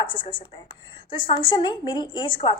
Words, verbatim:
Access कर सकता है। तो इस फंक्शन ने मेरी एज को